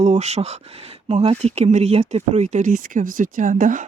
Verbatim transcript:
лошах. Могла тільки мріяти про італійське взуття, да?